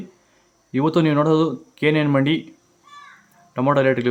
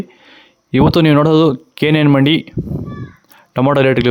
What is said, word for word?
ಇವತ್ತು ನೀವು ನೋಡೋದು ಕೆ ನೈನ್ ಮಂಡಿ ಟೊಮೊಟೊ ರೇಟ್ಗಳು